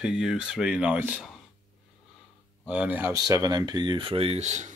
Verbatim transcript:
P U three night. I only have seven M P U threes.